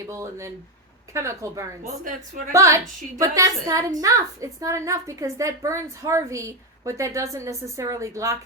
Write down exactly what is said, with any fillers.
and then chemical burns. Well, that's what I but, mean. She does But that's it. not enough. It's not enough because that burns Harvey, but that doesn't necessarily lock